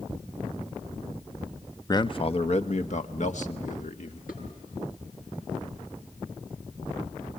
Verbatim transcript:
Grandfather read me about Nelson the other evening.